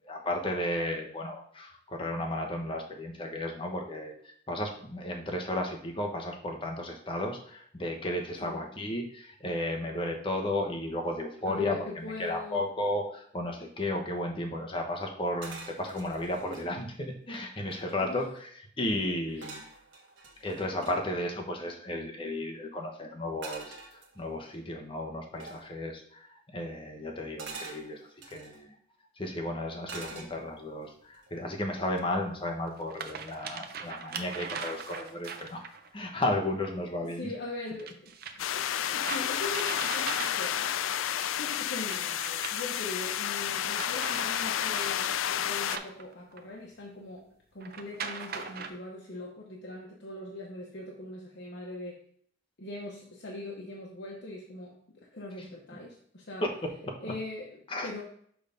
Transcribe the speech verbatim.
Aparte de, bueno, correr una maratón, la experiencia que es, ¿no? Porque pasas en tres horas y pico, pasas por tantos estados de qué leches hago Sí, aquí, eh, me duele todo y luego de euforia todavía que porque me queda puedo. poco o no sé qué o qué buen tiempo. O sea, pasas por, te pasa como la vida por delante en ese rato y entonces aparte de eso, pues es el, el ir- el conocer nuevos, nuevos sitios, ¿no? Unos paisajes, eh, ya te digo, increíbles. Así que sí, sí, bueno, es, ha sido juntar las dos. Así que me sabe mal, me sabe mal por la, la manía que hay contra los corredores, pero a algunos nos va bien. Sí, a ver, sí, eso es eso es a ver, ¿qué es conveniente? Yo te digo, mis hijos van a, poco a correr y están como completamente motivados y locos. Literalmente todos los días me despierto con un mensaje de madre de ya hemos salido y ya hemos vuelto y es como, ¿a qué hora os despertáis? O sea, eh, pero